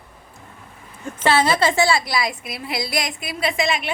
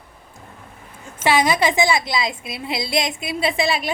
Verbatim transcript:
सांगा कसं लागलं आईस्क्रीम, हेल्दी आईस्क्रीम कसं लागलं